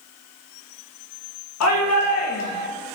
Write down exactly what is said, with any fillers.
Are you ready?